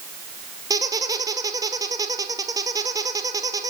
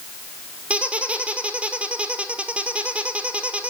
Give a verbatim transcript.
(no speech)